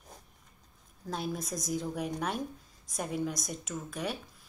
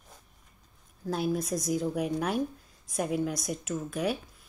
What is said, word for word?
nine में से zero गए नाइन, सेवन में से टू गए